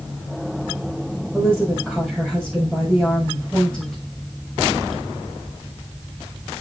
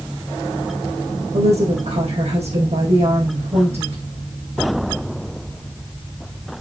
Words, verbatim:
Elizabeth caught her husband by the arm and pointed.